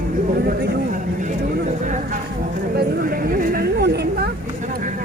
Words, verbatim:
ไปดูไปดูนู่นไปนู่นไปนู่นเห็นปะ